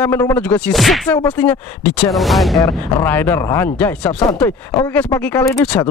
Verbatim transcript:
Amin Rumana juga si Saksel pastinya di channel A N R Rider. Anjay, sap santuy. Oke guys, pagi kali ini satu